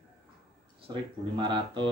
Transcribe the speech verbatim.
seribu lima ratus.